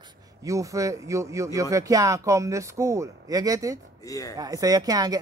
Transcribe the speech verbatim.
you for you you you, you can't come to school. You get it? Yeah. Uh, so you can't get